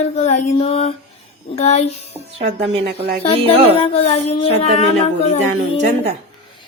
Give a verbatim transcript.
को लागि न गाइस श्रद्धा मेनाको लागि हो श्रद्धा मेना भोलि जानुहुन्छ नि त